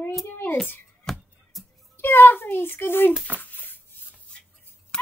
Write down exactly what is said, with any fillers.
What are you doing this? Get off me, Squidward!